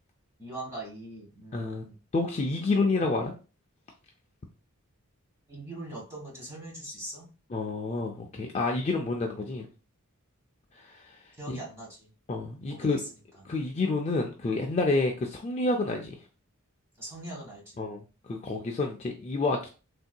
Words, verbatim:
이완과 이. 음. 어, 너 혹시 이기론이라고 알아? 이기론이 어떤 건지 설명해 줄 수 있어? 어, 오케이. 아, 이기론 모른다는 거지? 기억이 이, 안 나지. 어, 이 그 그 이기론은 그 옛날에 그 성리학은 알지? 성리학은 알지. 어, 그 거기서 이제 이와